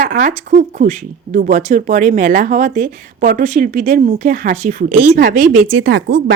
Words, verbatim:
আজ খুব খুশি। দু বছর পরে মেলা হওয়াতে পটশিল্পীদের মুখে হাসি ফুটে। এইভাবেই বেঁচে থাকুক